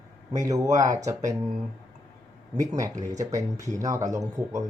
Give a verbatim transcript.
ไม่รู้ว่าจะเป็นบิ๊กแม็กหรือจะเป็นผีนอกกับลงผุก็